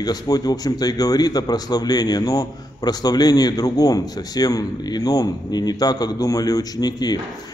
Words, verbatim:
И Господь, в общем-то, и говорит о прославлении, но прославлении другом, совсем ином, и не так, как думали ученики.